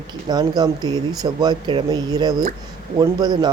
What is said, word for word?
நான்காம் தேதி செவ்வாய்க்கிழமை இரவு ஒன்பது